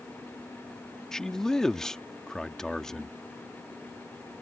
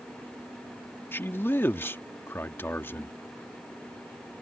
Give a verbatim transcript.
"She lives!" cried Tarzan.